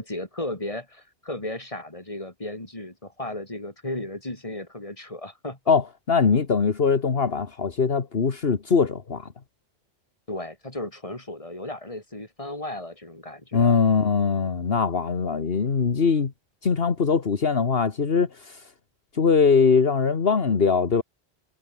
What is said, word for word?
几个特别特别傻的这个编剧，就画的这个推理的剧情也特别扯。哦，那你等于说这动画版好些它不是作者画的。对，它就是纯属的，有点类似于番外了这种感觉。嗯，那完了，你你这经常不走主线的话，其实就会让人忘掉，对吧？